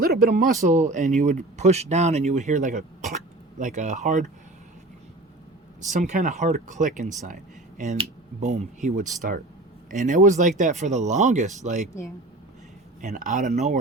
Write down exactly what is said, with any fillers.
little bit of muscle, and you would push down and you would hear like a click, like a hard, some kind of hard click inside, and boom, he would start. And it was like that for the longest, like, yeah. And out of nowhere,